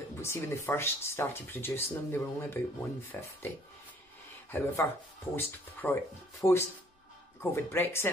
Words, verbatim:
See, when they first started producing them, they were only about one fifty. However, post post COVID Brexit,